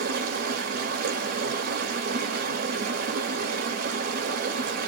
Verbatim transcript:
(no speech)